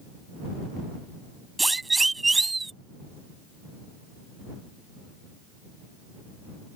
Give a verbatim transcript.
(no speech)